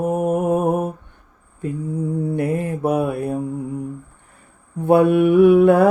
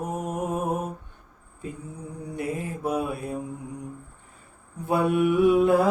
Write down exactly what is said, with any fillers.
പിന്നെ ഭയം വല്ല